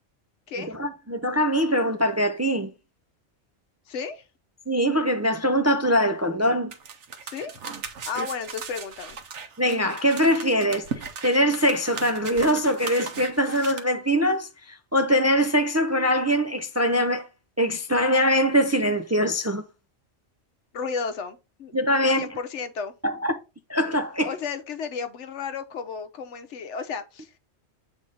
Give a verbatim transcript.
Me ¿Qué? toca, me toca a mí preguntarte a ti. ¿Sí? Sí, porque me has preguntado tú la del condón. ¿Sí? Ah, bueno, entonces pregúntame. Venga, ¿qué prefieres? ¿Tener sexo tan ruidoso que despiertas a los vecinos o tener sexo con alguien extrañame- extrañamente silencioso? Ruidoso, Yo también. cien por ciento. Yo O también. sea, es que sería muy raro como, como en sí, o sea,